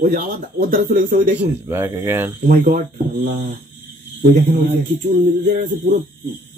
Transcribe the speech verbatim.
ওই যে আলাদা ওর দ্বারা চলে গেছে ওই দেখুন ব্যাক अगेन ও মাই গড আল্লাহ ওই দেখেন ওই যে কি চুল মিলে আছে পুরো